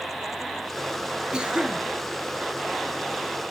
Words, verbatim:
(no speech)